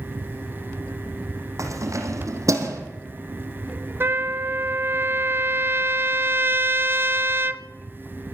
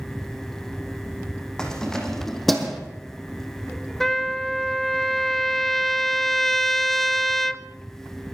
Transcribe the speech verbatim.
(no speech)